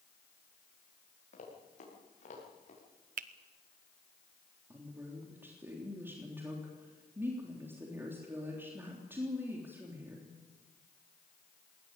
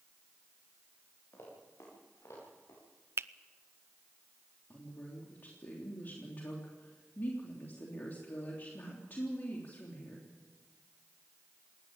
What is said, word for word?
On the road which the Englishman took, Meekling is the nearest village, not two leagues from here.